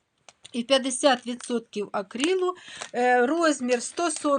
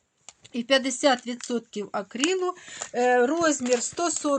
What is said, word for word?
і п'ятдесят відсотків акрилу, розмір сто сорок